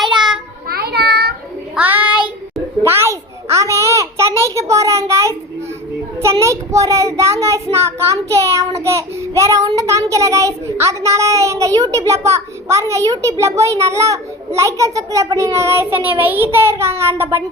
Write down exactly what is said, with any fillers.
hi guys ஆமே சென்னைக்கு போறேன் गाइस சென்னைக்கு போறது தான் गाइस நான் காமிச்சேன் உங்களுக்கு வேற ஒண்ணு காமிக்கல गाइस அதனால எங்க யூடியூப்ல பாருங்க யூடியூப்ல போய் நல்லா லைக் அண்ட் சப்ஸ்கிரைப் பண்ணுங்க गाइस என்னை வெயிட்டே இருக்காங்க அந்த